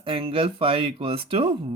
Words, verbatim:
angle phi equals to